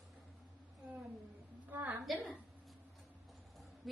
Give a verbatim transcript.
Um, ah, macam mana?